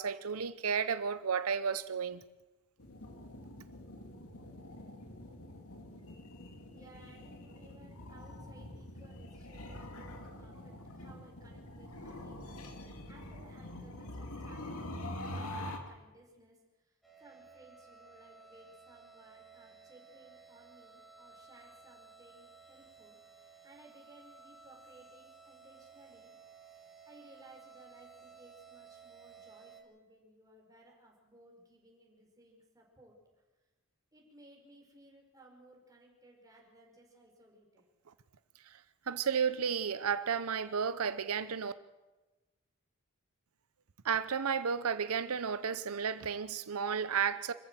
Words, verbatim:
I truly cared about what I was doing. Yeah, and you know, even outside eco decisions often affect how I connect with my neighbors. After I conversely started uh, doing kindness from friends, you know, like when someone uh, check in on me or share something helpful, and I began reappropriating intentionally. I realized that life becomes much more joyful when you are aware of both giving and receiving support. It made me feel uh, more connected rather than just isolated. Absolutely. After my book, I began to notice. After my book, I began to notice similar things, small acts of